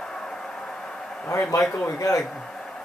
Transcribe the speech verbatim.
All right, Michael, we got a